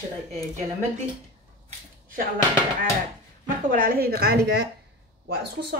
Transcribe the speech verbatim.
جلمدي إن شاء الله تعالى marka walaalahayga qaaliga waa isku soo